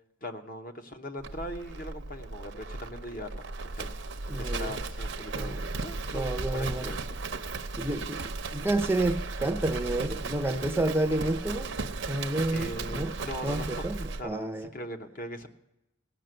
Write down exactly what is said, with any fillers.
Claro, no, la canción de la entrada y yo la acompañé, como que aproveché también de llevarla. No, no, no, no. ¿Qué canciones canta? ¿No canta esa batalla en el último? Eh, no, no, no, no, no, no, no, creo que no, creo que esa